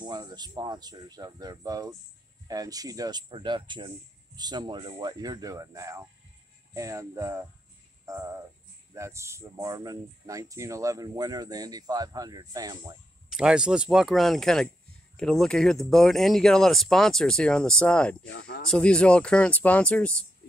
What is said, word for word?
one of the sponsors of their boat, and she does production similar to what you're doing now. And uh, uh, that's the Marmon nineteen eleven winner, the Indy five hundred family. All right, so let's walk around and kind of get a look at here at the boat. And you got a lot of sponsors here on the side. Uh-huh. So these are all current sponsors?